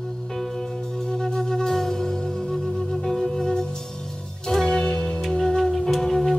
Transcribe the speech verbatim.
(no speech)